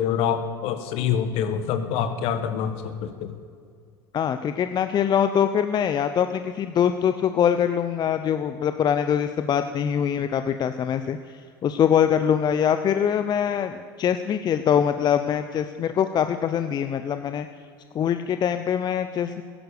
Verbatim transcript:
और आप फ्री होते हो तब आप क्या करना पसंद करते हो? हाँ, क्रिकेट ना खेल रहा हूँ तो फिर मैं या तो अपने किसी दोस्त दोस्त को कॉल कर लूंगा, जो मतलब पुराने दोस्त जिससे बात नहीं हुई है काफी टा- समय से, उसको कॉल कर लूंगा। या फिर मैं चेस भी खेलता हूँ, मतलब मैं चेस मेरे को काफी पसंद थी। मतलब मैंने स्कूल के टाइम पे मैं चेस